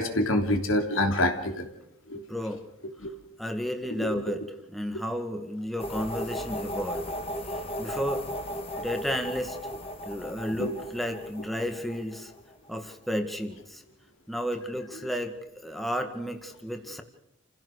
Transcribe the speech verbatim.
It's become richer and practical. Bro, I really love it and how your conversation evolved. Before, data analyst l- uh, looked like dry fields of spreadsheets. Now it looks like art mixed with science.